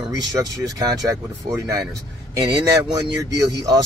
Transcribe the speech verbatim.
restructure his contract with the forty-niners. And in that one-year deal, he also